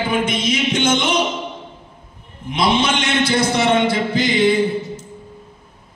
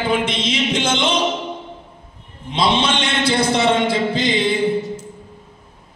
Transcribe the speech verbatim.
అటువంటి ఈ పిల్లలు మమ్మల్ని ఏం చేస్తారని చెప్పి